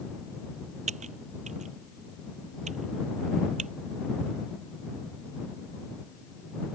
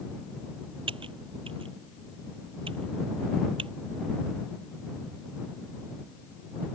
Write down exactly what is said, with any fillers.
(no speech)